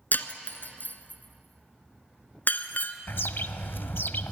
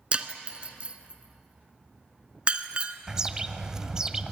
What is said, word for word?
(no speech)